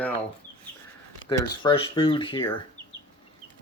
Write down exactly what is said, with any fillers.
Now, there's fresh food here.